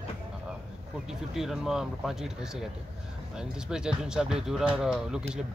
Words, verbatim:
forty fifty रनमा हाम्रो पाँच wicket खाइसकेको थियो अनि त्यसपछि चाहिँ जुन हिसाबले जोरा र लोकेशले